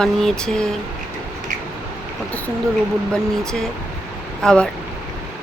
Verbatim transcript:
বানিয়েছে, কত সুন্দর রোবট বানিয়েছে। আবার